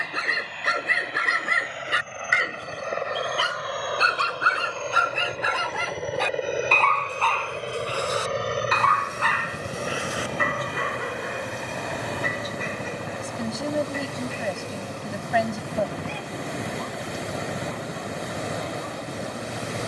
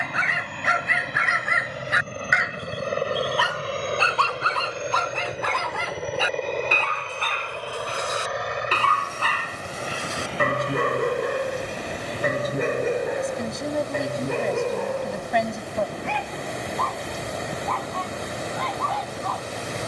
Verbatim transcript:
Presumably interesting to the friends of both.